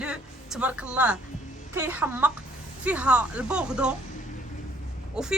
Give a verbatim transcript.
تبارك الله كيحمق، فيها البوغدو وفي